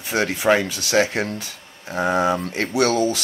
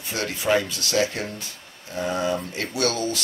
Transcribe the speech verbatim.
thirty frames a second. Um, it will also